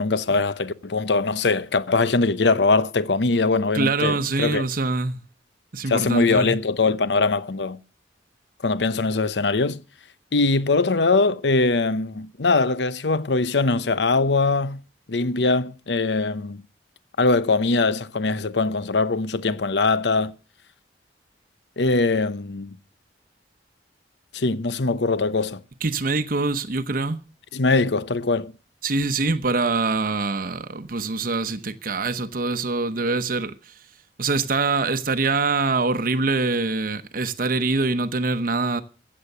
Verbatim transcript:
nunca sabes hasta qué punto, no sé, capaz hay gente que quiera robarte comida, bueno, Claro, obviamente sí, creo o que sea, es se hace muy importante. violento todo el panorama cuando, cuando pienso en esos escenarios. Y por otro lado, eh, nada, lo que decimos es provisiones, o sea, agua limpia, eh, algo de comida, de esas comidas que se pueden conservar por mucho tiempo en lata. eh, sí, no se me ocurre otra cosa. Kits médicos, yo creo. Kits médicos, tal cual. Sí, sí, sí, para, pues, o sea, si te caes o todo eso, debe de ser, o sea, está, estaría horrible estar herido y no tener nada